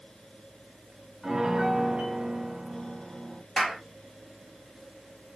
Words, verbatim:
(no speech)